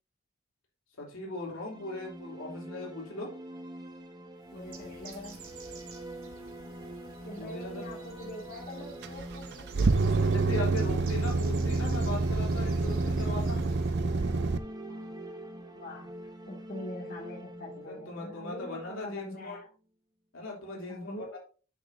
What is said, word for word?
सच ही बोल रहा हूँ, पूरे ऑफिस में पूछ लो। मुझे तो नहीं लग रहा। जब मैंने आपको देखा था मैं जब भी आके रोकती ना पूछती ना, मैं बात कराता इंट्रोडक्शन करवाता। वाह, तुम मेरे सामने सच बोल। तुम्हें तुम्हें तो बनना था जेम्स बॉन्ड, है ना? तुम्हें जेम्स बॉन्ड बनना